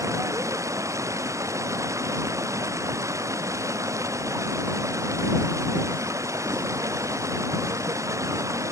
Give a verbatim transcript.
(no speech)